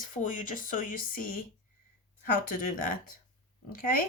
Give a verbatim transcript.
for you just so you see how to do that. Okay,